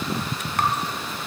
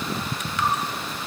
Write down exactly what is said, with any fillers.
(no speech)